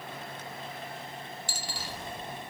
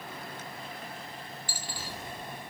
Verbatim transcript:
(no speech)